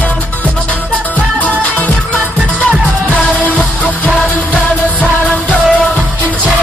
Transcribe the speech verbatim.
(no speech)